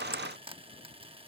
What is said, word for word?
(no speech)